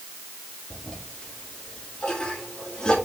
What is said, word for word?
(no speech)